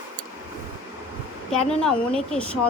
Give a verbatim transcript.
কেননা অনেকে সৎ